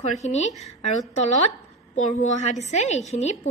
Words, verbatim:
অক্ষৰখিনি আৰু তলত পঢ়ু অহা দিছে এইখিনি